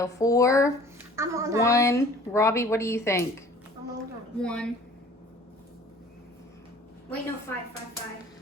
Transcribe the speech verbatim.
Four. I'm on one. Robbie, what do you think? I'm on one. Wait, no, five, five, five.